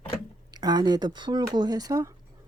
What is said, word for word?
안에도 풀고 해서